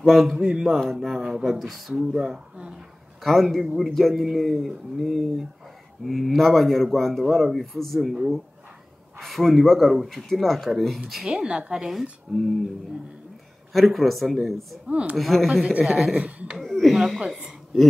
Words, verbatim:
abantu b'Imana badusura kandi burya nyine ni n'abanyarwanda barabivuze ngo funi bagara ubucuti nakarenge eh nakarenge ariko urasa neza murakoze cyane murakoze